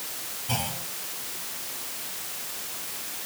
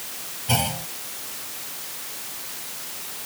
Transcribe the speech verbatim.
(no speech)